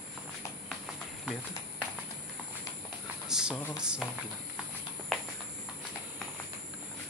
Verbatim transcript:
Lihat tuh. So, so gila.